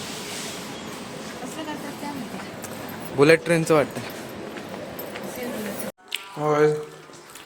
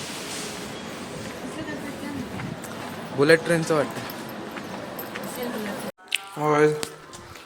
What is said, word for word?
Bullet ट्रेनचं वाटतं.